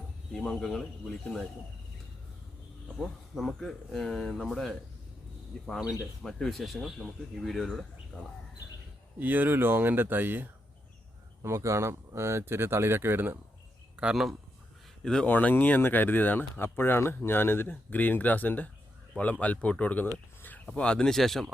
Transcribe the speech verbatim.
Team അംഗങ്ങൾ വിളിക്കുന്നതായിരിക്കും. അപ്പോൾ നമുക്ക് നമ്മുടെ ഈ ഫാമിൻ്റെ മറ്റ് വിശേഷങ്ങൾ നമുക്ക് ഈ വീഡിയോയിലൂടെ കാണാം. ഈ ഒരു ലോങ്ങിൻ്റെ തൈ നമുക്ക് കാണാം ചെറിയ തളിരൊക്കെ വരുന്നത്. കാരണം ഇത് ഉണങ്ങി എന്ന് കരുതിയതാണ്. അപ്പോഴാണ് ഞാനിതിൽ ഗ്രീൻ ഗ്രാസിൻ്റെ വളം അല്പം ഇട്ട് കൊടുക്കുന്നത്. അപ്പോൾ അതിനുശേഷം